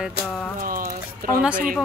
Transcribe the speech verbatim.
Да, а у нас они,